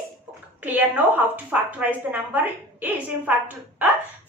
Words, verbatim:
Clear now how to factorize the number? It is in fact a